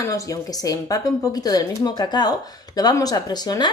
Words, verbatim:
manos y aunque se empape un poquito del mismo cacao, lo vamos a presionar